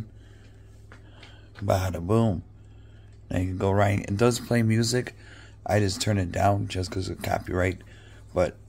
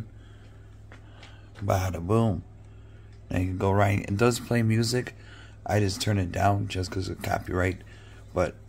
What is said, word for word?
Bada boom. Now you can go right. It does play music. I just turn it down just because of copyright. But